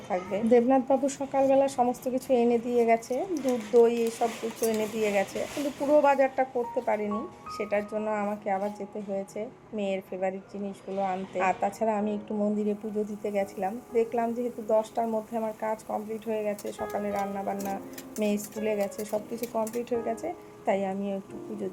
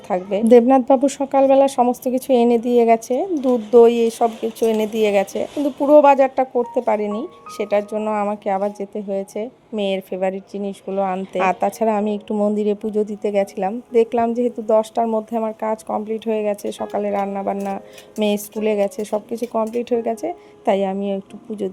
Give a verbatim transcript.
থাকবে। দেবনাথ বাবু সকালবেলা সমস্ত কিছু এনে দিয়ে গেছে, দুধ দই এই সব কিছু এনে দিয়ে গেছে, কিন্তু পুরো বাজারটা করতে পারিনি, সেটার জন্য আমাকে আবার যেতে হয়েছে মেয়ের ফেভারিট জিনিসগুলো আনতে। আর তাছাড়া আমি একটু মন্দিরে পুজো দিতে গেছিলাম, দেখলাম যেহেতু দশটার মধ্যে আমার কাজ কমপ্লিট হয়ে গেছে, সকালে রান্না বান্না, মেয়ে স্কুলে গেছে, সব কিছু কমপ্লিট হয়ে গেছে, তাই আমিও একটু পুজো